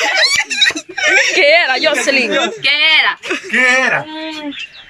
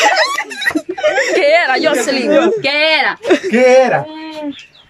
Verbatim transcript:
¿Qué era, Jocelyn? ¿Qué era? ¿Qué era?